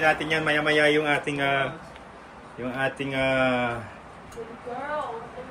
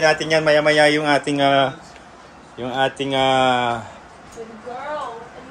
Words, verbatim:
Natin yan maya-maya yung ating uh, yung ating uh,